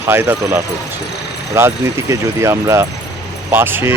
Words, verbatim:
ফায়দা তোলা হচ্ছে। রাজনীতিকে যদি আমরা পাশে